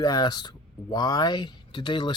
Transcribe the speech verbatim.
You asked, why did they listen?